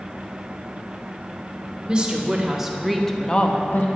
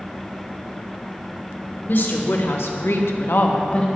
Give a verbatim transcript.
Mister Woodhouse agreed to it all, but